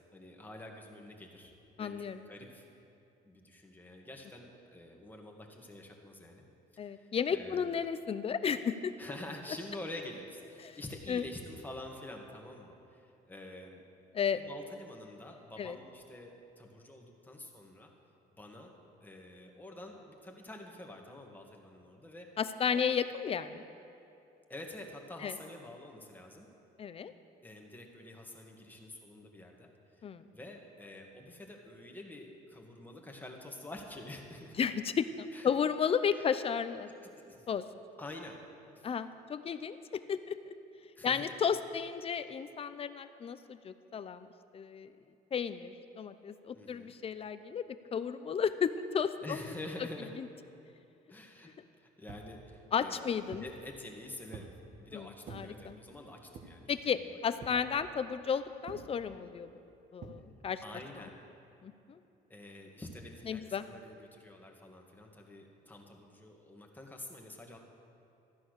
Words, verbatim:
Hani hâlâ gözümün önüne gelir. Evet, Anlıyorum. garip bir düşünce yani. Gerçekten, eee, umarım Allah kimseye yaşatmaz yani. Evet. Yemek bunun Eee neresinde? Şimdi oraya geliyoruz. İşte Evet. iyileştim falan filan, tamam mı? Eee, bu Eee balta limanında babam, Evet. işte, taburcu olduktan sonra bana, eee, oradan bir ta bir tane büfe var, tamam mı, balta limanının orada ve Hastaneye yakın bir yer mi? Evet, evet, hatta Evet. hastaneye bağlı olması lazım. Evet. Eee, direkt böyle hastanenin girişinin solunda bir yerde Hımm. ve, eee, o büfede öyle bir kavurmalı kaşarlı tost var ki. Gerçekten. Kavurmalı ve kaşarlı tost. Aynen. A! Çok ilginç. Yani tost deyince insanların aklına sucuk, salam, işte, eee, peynir, domates, Hı o tür bir hı. şeyler gelir de kavurmalı tost olması çok ilginç. Yani, Aç eee, et mıydın? et yemeyi severim. Bir de Hımm, açtım, evet, evet. harika. O zaman da açtım yani. Çok şükür Peki, açtım. hastaneden taburcu olduktan sonra mı oluyor bu, ııı, karşılaşman? Aynen. Hı hı. Eee, işte, beni Ne tekrar güzel. Kısıtlılar'a götürüyorlar falan filan. Tabii tam taburcu olmaktan kastım, hani, sadece